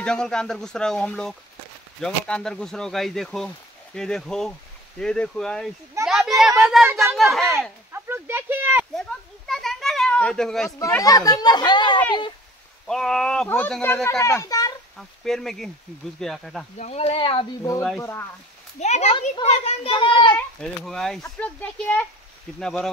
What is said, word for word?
जंगल के अंदर घुस रहा हूँ हम लोग, जंगल के अंदर घुस रहा हूँ गाइस। देखो ये देखो ये देखो गाइस, जंगल है, आप लोग देखिए, देखो कितना जंगल है। ये देखो गाइस कितना जंगल है, आ बहुत जंगल है। काटा पैर में घुस गया, काटा जंगल है अभी बहुत बड़ा। देखो कितना जंगल है, ये देखो गाइस आप लोग देखिए कितना बड़ा